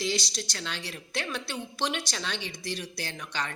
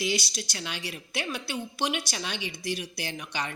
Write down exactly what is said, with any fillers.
taste ಚೆನ್ನಾಗಿರುತ್ತೆ ಮತ್ತು ಉಪ್ಪು ಚೆನ್ನಾಗಿ ಹಿಡ್ದಿರುತ್ತೆ ಅನ್ನೋ ಕಾರಣ